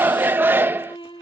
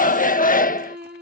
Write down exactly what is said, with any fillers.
(no speech)